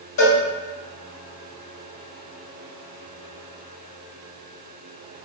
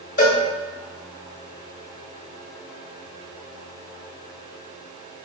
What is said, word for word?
(no speech)